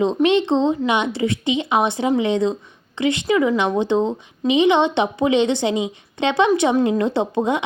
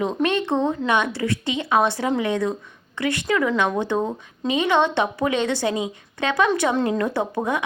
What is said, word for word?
మీకు నా దృష్టి అవసరం లేదు. కృష్ణుడు నవ్వుతూ, నీలో తప్పు లేదు శని. ప్రపంచం నిన్ను తప్పుగా